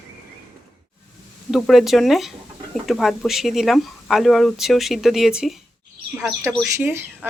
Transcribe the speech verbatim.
দুপুরের জন্যে একটু ভাত বসিয়ে দিলাম, আলু আর উচ্ছেও সিদ্ধ দিয়েছি। ভাতটা বসিয়ে